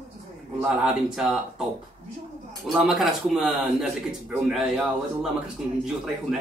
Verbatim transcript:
والله العظيم انت طوب، والله ما كرهتكم الناس اللي كيتبعوا معايا، والله ما كرهتكم تجيو تريحوا معايا.